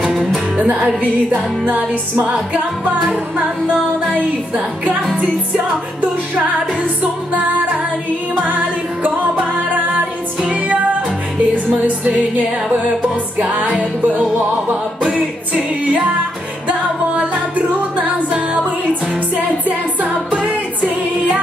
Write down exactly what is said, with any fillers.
На вид она весьма коварна, но наивна, как дитё. Душа безумно ранима, легко поранить ее. Из мысли не выпускает былого бытия. Довольно трудно забыть все те события.